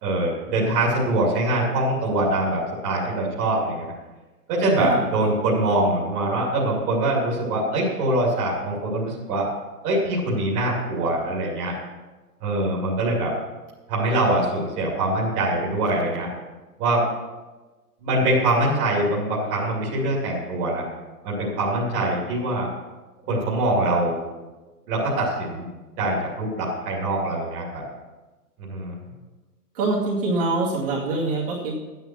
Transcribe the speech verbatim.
เอ่อเดินทางสะดวกใช้งานคล่องตัวตามแบบสไตล์ที่เราชอบอย่างเงี้ยครับก็จะแบบโดนคนมองแบบประมาณว่าเออบางคนก็รู้สึกว่าเฮ้ยโทรศัพท์บางคนก็รู้สึกว่าเฮ้ยพี่คนนี้น่ากลัวอะไรอย่างเงี้ยเออมันก็เลยแบบทำให้เราอะสูญเสียความมั่นใจไปด้วยอะไรเงี้ยว่ามันเป็นความมั่นใจบางบางครั้งมันไม่ใช่เรื่องแต่งตัวนะมันเป็นความมั่นใจที่ว่าคนเขามองเราแล้วก็ตัดสินใจจากรูปลักษณ์ภายนอกเราอย่างเงี้ยครับอือฮึ ก็จริงๆแล้วสำหรับเรื่องเนี้ยก็คิด